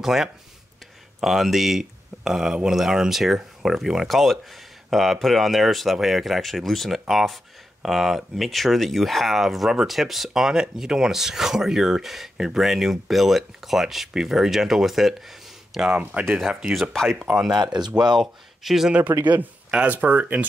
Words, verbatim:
clamp on the uh, one of the arms here, whatever you want to call it. Uh, put it on there so that way I could actually loosen it off. Uh, make sure that you have rubber tips on it. You don't want to score your, your brand new billet clutch. Be very gentle with it. Um, I did have to use a pipe on that as well. She's in there pretty good. As per instructions.